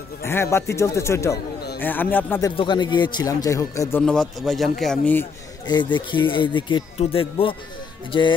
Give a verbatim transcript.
হ্যাঁ, বাতি জ্বলতেছে ওইটাও। আমি আপনাদের দোকানে গিয়েছিলাম, যাই হোক ধন্যবাদ ভাইজানকে। আমি এই দেখি এইদিকে একটু দেখবো যে